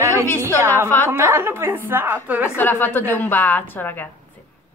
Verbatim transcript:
Io ho visto la foto, come hanno pensato? Ho visto la foto di un bacio, ragazzi.